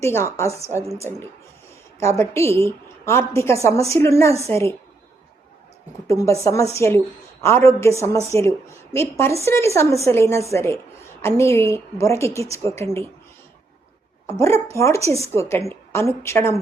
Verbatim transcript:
పూర్తిగా ఆస్వాదించండి. కాబట్టి ఆర్థిక సమస్యలున్నా సరే, కుటుంబ సమస్యలు, ఆరోగ్య సమస్యలు, మీ పర్సనల్ సమస్యలైనా సరే అన్నీ బుర్రకెక్కించుకోకండి, బుర్ర పాడు చేసుకోకండి. అనుక్షణం